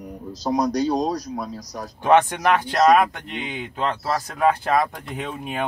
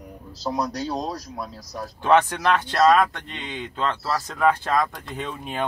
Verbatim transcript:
Eu só mandei hoje uma mensagem. Tu assinaste a ata de. Tu, tu assinaste a ata de reunião